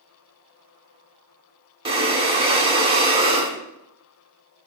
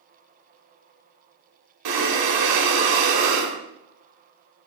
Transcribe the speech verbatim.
(no speech)